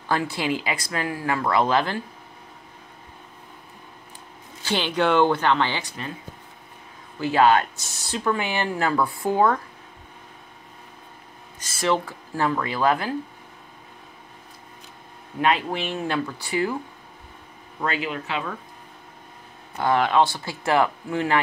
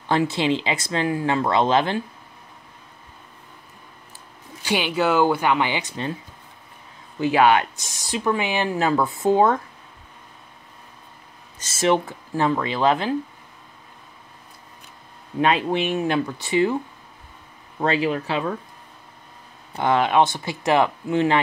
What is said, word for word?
Uncanny X-Men number eleven. Can't go without my X-Men. We got Superman number four. Silk number eleven. Nightwing number two. Regular cover. Uh, I also picked up Moon Knight